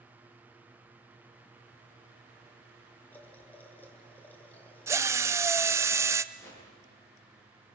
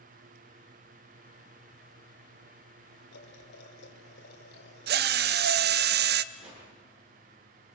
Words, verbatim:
(no speech)